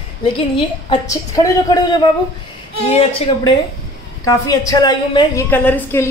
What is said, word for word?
लेकिन ये अच्छे खड़े हो जो खड़े हो जो बाबू, ये अच्छे कपड़े काफ़ी अच्छा लाई हूँ मैं। ये कलर इसके लिए